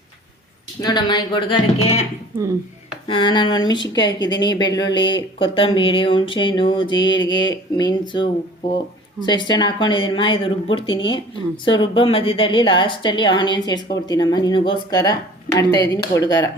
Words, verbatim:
ನೋಡಮ್ಮ ಈ ಗೊಡ್ಗಾರಕ್ಕೆ ನಾನು ಒಣಮೆಣಸಿನ್ಕಾಯಿ ಹಾಕಿದ್ದೀನಿ, ಬೆಳ್ಳುಳ್ಳಿ, ಕೊತ್ತಂಬರಿ, ಹುಣಸೆಹಣ್ಣು, ಜೀರಿಗೆ, ಮೆಣಸು, ಉಪ್ಪು. ಸೊ ಎಷ್ಟನ್ನು ಹಾಕೊಂಡಿದ್ದೀನಮ್ಮ. ಇದು ರುಬ್ಬಿಡ್ತೀನಿ. ಸೊ ರುಬ್ಬೋ ಮಧ್ಯದಲ್ಲಿ ಲಾಸ್ಟಲ್ಲಿ ಆನಿಯನ್ಸ್ ಸೇರಿಸ್ಕೊಬಿಡ್ತೀನಮ್ಮ. ನಿನಗೋಸ್ಕರ ಮಾಡ್ತಾ ಇದ್ದೀನಿ ಗೊಡ್ಗಾರ.